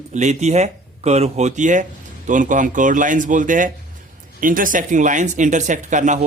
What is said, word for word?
लेती है, कर्व होती है, तो उनको हम कर्व लाइंस बोलते हैं। इंटरसेक्टिंग लाइंस इंटरसेक्ट करना हो